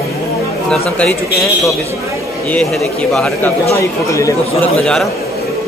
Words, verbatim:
दर्शन कर ही चुके हैं, तो अभी ये है देखिए बाहर का कुछ खूबसूरत नज़ारा।